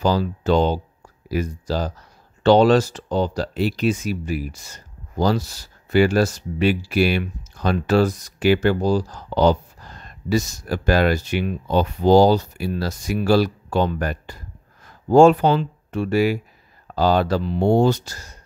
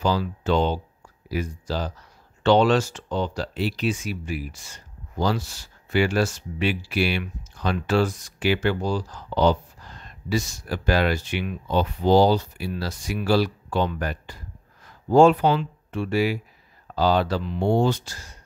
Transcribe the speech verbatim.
Found dog is the tallest of the A K C breeds. Once fearless big game hunters capable of dispatching of wolf in a single combat. Wolfhound today are the most